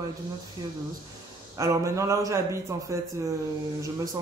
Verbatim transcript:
I do not feel those. Alors maintenant, là où j'habite, en fait, euh, je me sens